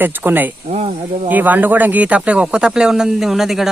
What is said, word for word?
తెచ్చుకున్నాయి. ఈ వండుకోవడానికి ఈ తప్పలే ఒక్క తప్పలే ఉన్నది ఉన్నది ఇక్కడ.